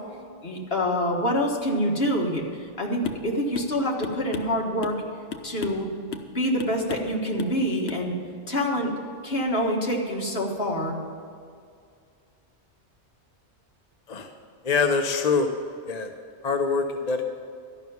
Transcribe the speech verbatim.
uh, what else can you do? I think, I think you still have to put in hard work to be the best that you can be, and talent can only take you so far. Yeah, that's true. Yeah, hard work and dedication.